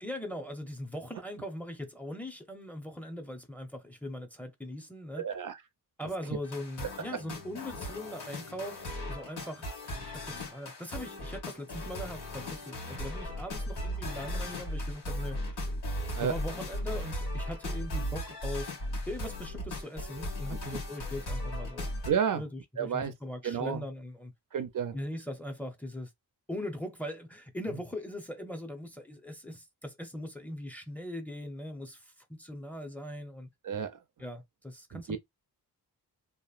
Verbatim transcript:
Ja, genau. Also, diesen Wocheneinkauf mache ich jetzt auch nicht, ähm, am Wochenende, weil's mir einfach ich will meine Zeit genießen, ne? Ja, das Aber so kennt so 'n ja, so 'n ungezwungener Einkauf, so einfach das ist total das habe ich ich hatte das letztens mal gehabt tatsächlich. Also, da bin ich abends noch irgendwie in 'n Laden reingegangen, weil ich gesagt habe: „Ne, es war Ja. Wochenende und ich hatte irgendwie Bock auf irgendwas Bestimmtes zu essen“ und habe gesagt: „So, ich gehe jetzt einfach mal so, Ja, ne, durch wer durch 'n weiß, Supermarkt genau. schlendern und und Könnte genieße das einfach, dieses ohne Druck“, weil in der Woche ist es ja immer so, da muss da es es ist das Essen muss ja irgendwie schnell gehen, ne, muss funktional sein und Ja. ja, das kannst du Je